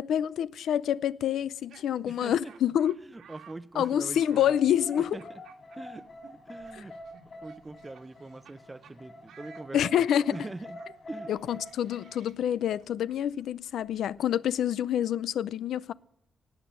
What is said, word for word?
Eu perguntei pro chat G P T se tinha alguma Uma fonte algum confiável de simbolismo. Fonte confiável de informações, chat G P T. Também conversa. Eu conto tudo, tudo pra ele, é toda a minha vida, ele sabe já. Quando eu preciso de um resumo sobre mim, eu falo.